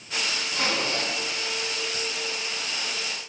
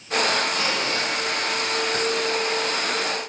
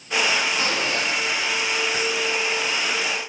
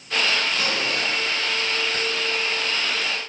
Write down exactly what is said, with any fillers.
(no speech)